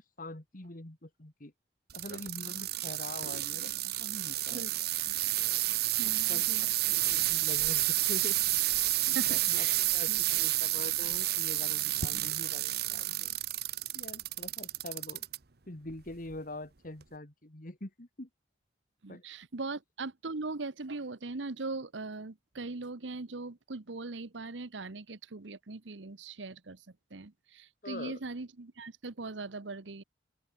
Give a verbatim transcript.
शांति मिले इनको सुन के, ऐसा लगे जीवन में ठहराव आ गया। ऐसा नहीं होता है, ये गाना निकाल दीजिए, गाना निकाल दीजिए यार, थोड़ा सा अच्छा बनो, कुछ दिल के लिए बताओ, अच्छे इंसान के लिए। बट बहुत अब तो लोग ऐसे भी होते हैं ना जो अ, कई लोग हैं जो कुछ बोल नहीं पा रहे हैं, गाने के थ्रू भी अपनी फीलिंग्स शेयर कर सकते हैं। तो ये सारी चीजें आजकल बहुत ज्यादा बढ़ गई है।